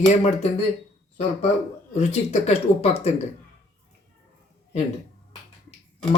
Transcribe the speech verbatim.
ಏನು ಮಾಡ್ತೀನಿ ರೀ, ಸ್ವಲ್ಪ ರುಚಿಗೆ ತಕ್ಕಷ್ಟು ಉಪ್ಪು ಹಾಕ್ತೀನಿ ರೀ. ಏನು ರೀ